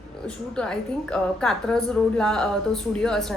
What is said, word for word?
Shoot I think Katraj रोडला तो studio असणार.